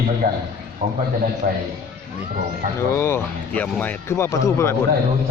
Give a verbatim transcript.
เหมือนกันผมก็จะได้ไปโรงพักโอ้เยี่ยมไหมคือว่าประตูไปไหนบุญ